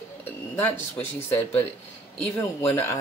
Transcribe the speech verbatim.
not just what she said, but even when I